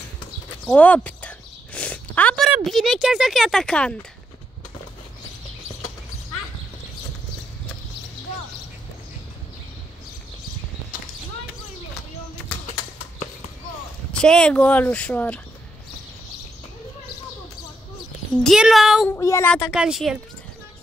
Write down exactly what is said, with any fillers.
opt. Apără bine chiar dacă e atacant. Ce e gol ușor? Din nou, el ataca și el.